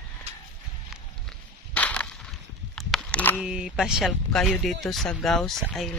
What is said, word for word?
ipasyal ko kayo dito sa Gauss Island.